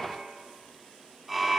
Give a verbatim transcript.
(no speech)